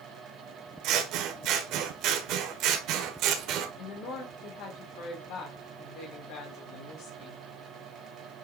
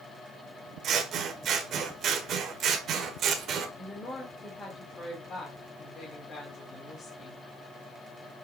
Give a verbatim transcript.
In the north, we had to throw it back, containing bands of the whiskey.